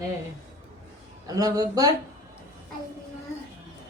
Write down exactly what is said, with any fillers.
Allahu Akbar.